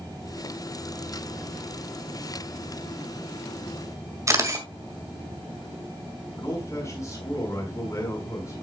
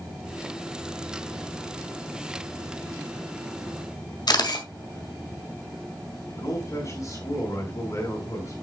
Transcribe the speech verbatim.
An old-fashioned squirrel rifle lay on a post.